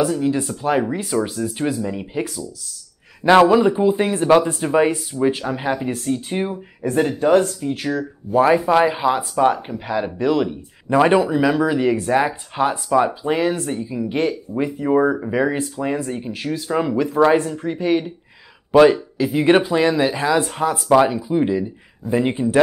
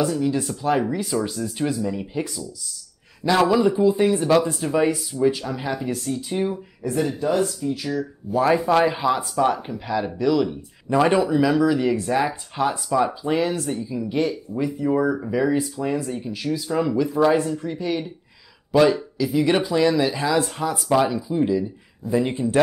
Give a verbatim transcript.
doesn't need to supply resources to as many pixels. Now, one of the cool things about this device, which I'm happy to see too, is that it does feature Wi-Fi hotspot compatibility. Now, I don't remember the exact hotspot plans that you can get with your various plans that you can choose from with Verizon Prepaid, but if you get a plan that has hotspot included, then you can definitely